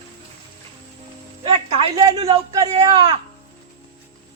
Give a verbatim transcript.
ए काय लवकर या